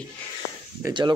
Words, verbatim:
ते चलो